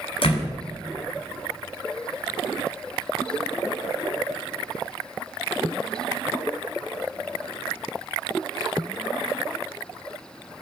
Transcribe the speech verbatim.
(no speech)